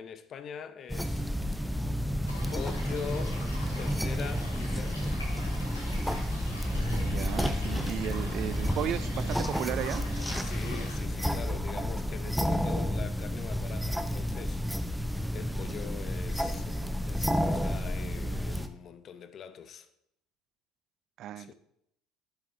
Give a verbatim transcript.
En España, eh, ocio, tercera. Ya. ¿Y el, el pollo es bastante popular allá? Sí, sí, sí, claro, digamos que es la carne más barata. Entonces, el pollo es, es en un montón de platos. Ah, sí.